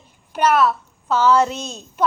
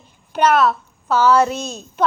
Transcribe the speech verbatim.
pra, pari.